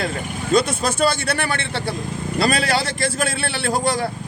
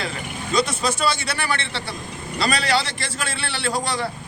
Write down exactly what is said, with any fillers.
ಇವತ್ತು ಸ್ಪಷ್ಟವಾಗಿ ಇದನ್ನೇ ಮಾಡಿರ್ತಕ್ಕಂಥ. ನಮ್ಮ ಮೇಲೆ ಯಾವುದೇ ಕೇಸ್ಗಳು ಇರಲಿಲ್ಲ ಅಲ್ಲಿ ಹೋಗುವಾಗ.